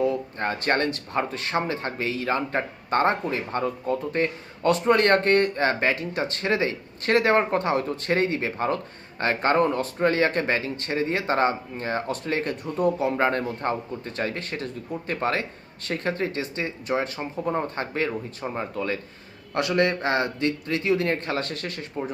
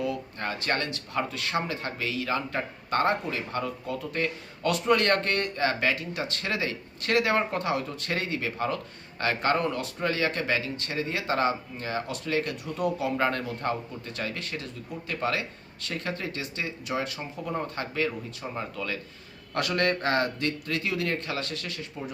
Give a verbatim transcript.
Challenge ভারতের সামনে থাকবে। এই রানটা তাড়া করে ভারত কততে অস্ট্রেলিয়াকে ব্যাটিংটা ছেড়ে দেয়, ছেড়ে দেওয়ার কথা হয়তো ছেড়েই দিবে ভারত, কারণ অস্ট্রেলিয়াকে ব্যাটিং ছেড়ে দিয়ে তারা অস্ট্রেলিয়াকে দ্রুত কম রানের মধ্যে আউট করতে চাইবে। সেটা যদি করতে পারে সেই ক্ষেত্রে টেস্টে জয়ের সম্ভাবনাও থাকবে রোহিত শর্মার দলের। আসলে তৃতীয় দিনের খেলা শেষে শেষ পর্যন্ত